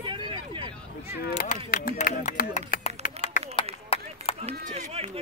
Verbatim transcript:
Good see you.